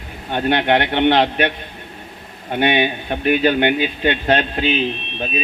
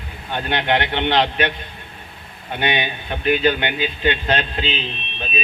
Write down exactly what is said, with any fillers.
આજના કાર્યક્રમના અધ્યક્ષ અને સબ ડિવિઝનલ મેજિસ્ટ્રેટ સાહેબ શ્રી